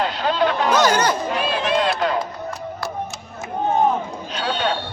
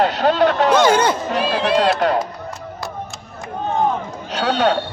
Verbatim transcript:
সুন্দর সুন্দর